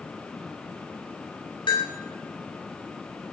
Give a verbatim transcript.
(no speech)